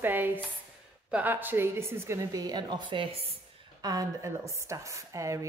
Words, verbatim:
space, but actually this is going to be an office and a little staff area.